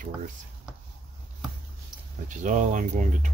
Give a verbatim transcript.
torus, which is all I'm going to torus.